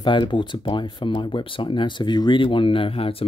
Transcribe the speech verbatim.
available to buy from my website now. So if you really want to know how to